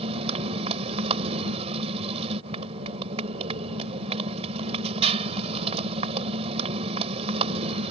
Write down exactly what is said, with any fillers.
(no speech)